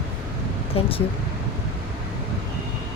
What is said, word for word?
Thank you.